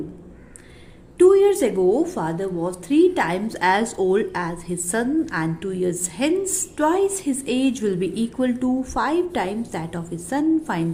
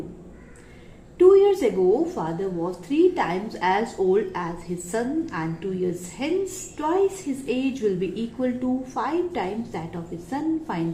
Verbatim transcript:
Two years ago, father was three times as old as his son, and two years hence, twice his age will be equal to five times that of his son. Find